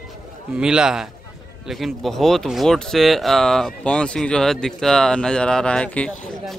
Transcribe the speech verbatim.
मिला है, लेकिन बहुत वोट से पवन सिंह जो है दिखता नज़र आ रहा है कि